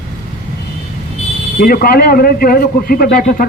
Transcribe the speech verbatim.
ये जो काले अंग्रेज जो है जो कुर्सी पर बैठे